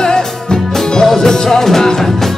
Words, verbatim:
我是超人。